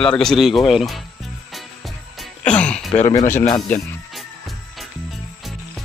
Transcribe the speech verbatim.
Larga si Rico eh, no? Pero meron siyang lahat dyan.